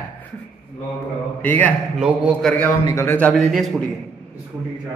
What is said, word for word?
ठीक है, lock walk करके अब हम निकल रहे हैं। चाबी ले लिया स्कूटी की? स्कूटी की